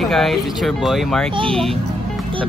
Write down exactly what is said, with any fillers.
Hey guys, it's your boy Marky.